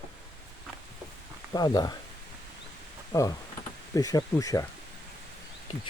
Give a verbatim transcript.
Pada. O, pysia pusia. Kicia.